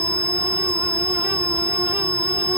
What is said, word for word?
(no speech)